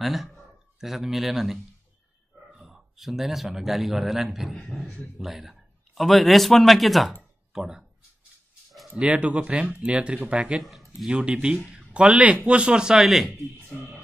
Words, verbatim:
हैन त्यसो त मिलेन नि सुन्दैनस् भनेर गाली गर्दैला नि फेरि ल हेर अब रेस्पोन्डमा के छ पढ लेयर टू को फ्रेम लेयर थ्री को प्याकेट युडीपी कसले को सोर्स छ अहिले